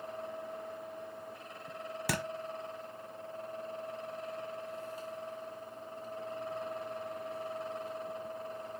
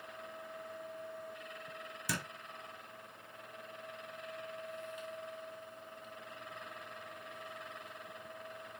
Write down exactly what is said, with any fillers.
(no speech)